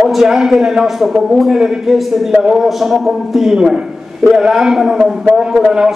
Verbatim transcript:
Oggi anche nel nostro comune le richieste di lavoro sono continue e allarmano non poco la nostra